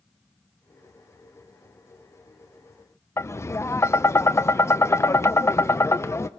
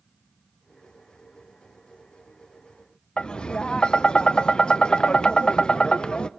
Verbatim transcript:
(no speech)